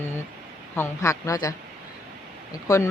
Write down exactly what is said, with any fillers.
ห้องพักเนาะจ้ะคน